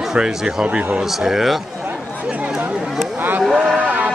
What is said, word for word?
Crazy hobby horse here.